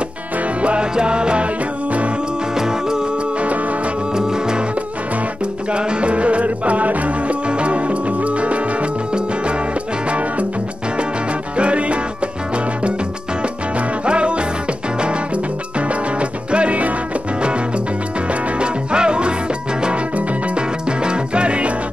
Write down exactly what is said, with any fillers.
Wajalayu kan berpadu, kering haus, kering haus, kering